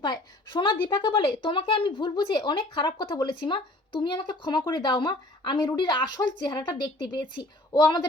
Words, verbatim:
পায়। সোনা দীপাকে বলে, তোমাকে আমি ভুল বুঝে অনেক খারাপ কথা বলেছি মা, তুমি আমাকে ক্ষমা করে দাও মা, আমি রুডির আসল চেহারাটা দেখতে পেয়েছি, ও আমাদের